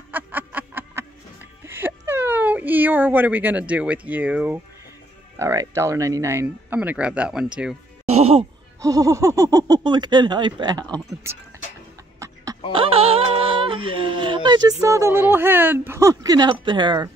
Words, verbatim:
Oh, Eeyore, what are we going to do with you? All right, one dollar ninety-nine. I'm going to grab that one too. Oh, oh, look at what I found. Oh, yes. I just boy. saw the little head poking up there.